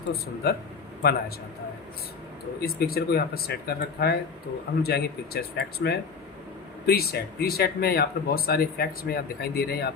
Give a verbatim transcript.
को सुंदर बनाया जाता है। तो इस पिक्चर को यहाँ पर सेट कर रखा है। तो हम जाएंगे पिक्चर इफेक्ट्स में, प्री सेट। प्री सेट में यहाँ पर बहुत सारे इफेक्ट्स में आप दिखाई दे रहे हैं।